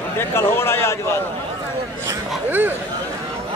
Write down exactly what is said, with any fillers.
ये कल हो रहा है आज बात